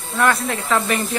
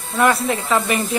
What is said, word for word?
Una la cinta que está veintiocho.